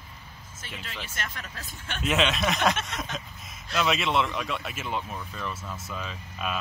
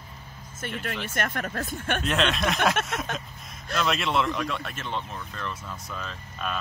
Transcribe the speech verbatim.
So you're doing sex. yourself out of business. Yeah. No, but I get a lot of I got I get a lot more referrals now. So. Uh,